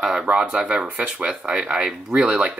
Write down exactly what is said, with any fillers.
uh, rods I've ever fished with. I, I really like